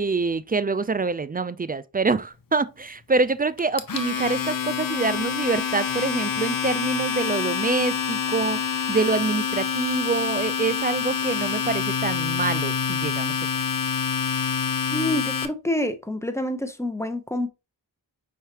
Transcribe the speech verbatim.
y que luego se revelen. No, mentiras, pero, pero yo creo que optimizar estas cosas y darnos libertad, por ejemplo, en términos de lo doméstico, de lo administrativo, e- es algo que no me parece tan malo si llegamos allá. Sí, yo creo que completamente es un buen